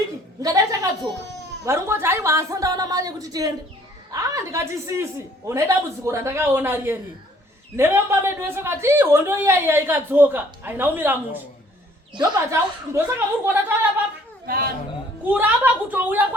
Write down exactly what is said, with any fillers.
ngadai takadzoka varongoti aiwa asi ndaona mari yekuti tiende. Ah, ndikati sisi une dambudziko randakaona riyeri nevemba medu vese kati hondo iya iya ikadzoka haina umira musha ndobata ndosaka muri kuona taura papa kuramba kutouya